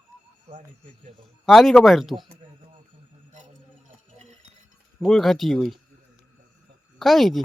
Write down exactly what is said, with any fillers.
आली का बाहेर तू गोळी खाती होई काय ती